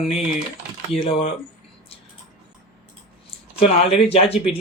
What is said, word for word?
பண்ணி இதில் ஸோ நான் already chat G B D